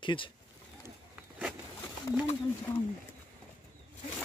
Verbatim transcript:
Kid.